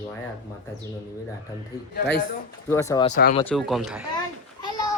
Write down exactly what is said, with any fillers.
આયા માતાજીનો નિવેદ આઠમ થઈ ગાઈસ જો સવાર સવારમાં કેવું કામ થાય